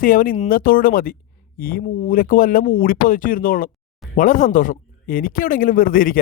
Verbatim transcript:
സേവനം ഇന്നത്തോടെ മതി. ഈ മൂലക്ക് വല്ല മൂടിപ്പൊതിച്ചു ഇരുന്നോളണം. വളരെ സന്തോഷം. എനിക്ക് എവിടെയെങ്കിലും വെറുതെ ഇരിക്കാം.